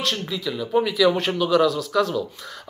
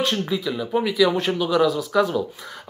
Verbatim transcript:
Очень длительно. Помните, я вам очень много раз рассказывал